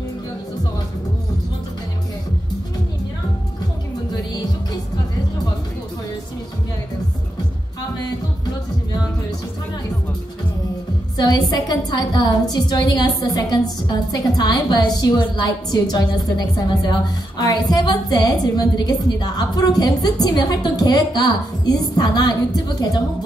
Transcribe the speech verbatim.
기억이 있었어가지고 두 번째 때는 이렇게 선생님이랑 카톡인 분들이 쇼케이스까지 해주셔가지고 더 열심히 준비하게 되었어요. 다음에 또 불러주시면 더 열심히 참여하겠습니다. So it's second time. Uh, she's joining us the second uh, second time, but she would like to join us the next time as well. Alright, 세 번째 질문 드리겠습니다. 앞으로 갬스 팀의 활동 계획과 인스타나 유튜브 계정 홍보